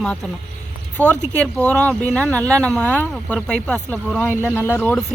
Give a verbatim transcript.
மாற்றணும். Fourth gear போகிறோம் அப்படின்னா நல்லா நம்ம ஒரு பைபாஸில் போகிறோம், இல்லை நல்லா ரோடு